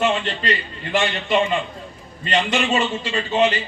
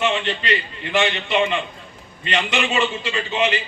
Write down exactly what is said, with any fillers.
అని చెప్పి ఇందాక చెప్తా ఉన్నారు. మీ అందరూ కూడా గుర్తుపెట్టుకోవాలి,